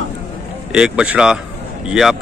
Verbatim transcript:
एक बछड़ा ये आप